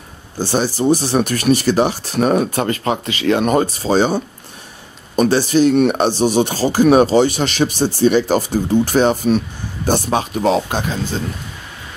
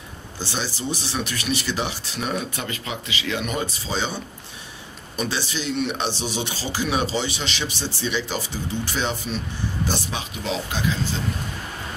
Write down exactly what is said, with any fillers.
Das heißt, so ist es natürlich nicht gedacht, ne? Jetzt habe ich praktisch eher ein Holzfeuer. Und deswegen, also so trockene Räucherchips jetzt direkt auf die Glut werfen, das macht überhaupt gar keinen Sinn.